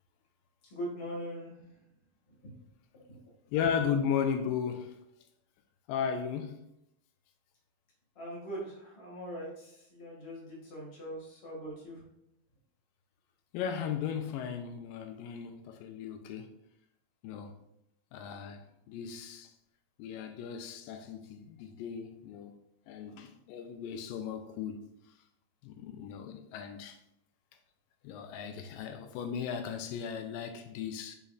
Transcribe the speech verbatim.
Good morning. Yeah, good morning, bro. How are you? I'm good. I'm all right. You know, just did some chores. How about you? Yeah, I'm doing fine. You know, I'm doing perfectly okay. You know, uh, this we are just starting the, the day. You know, and everywhere is somehow cool. You know, and you know, I, I for me, I can say I like this.